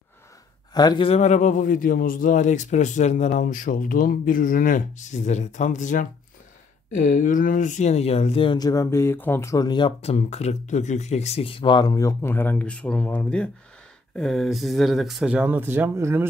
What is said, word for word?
Herkese merhaba. Bu videomuzda AliExpress üzerinden almış olduğum bir ürünü sizlere tanıtacağım. Ee, ürünümüz yeni geldi. Önce ben bir kontrolünü yaptım. Kırık, dökük, eksik var mı yok mu, herhangi bir sorun var mı diye. Ee, sizlere de kısaca anlatacağım. Ürünümüz